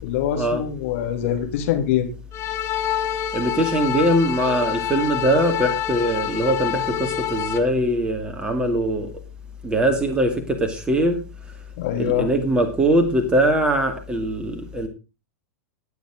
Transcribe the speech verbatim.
اللي هو اه اسمه ذا انفيتيشن جيم. imitation جيم. مع الفيلم ده بيحكي، اللي هو كان بيحكي قصة ازاي عملوا جهاز يقدر يفك تشفير ايوه. الانجما كود بتاع ال... ال...